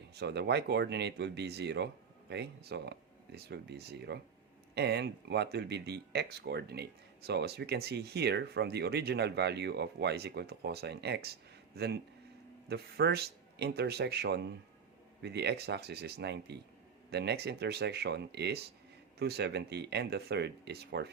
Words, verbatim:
So the y-coordinate will be zero. Okay, so this will be zero. And what will be the x-coordinate? So as we can see here, from the original value of y is equal to cosine x, then the first intersection with the x-axis is ninety. The next intersection is two seventy, and the third is four fifty.